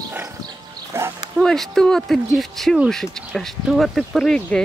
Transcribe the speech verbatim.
Ой, что ты, девчушечка, что ты прыгаешь?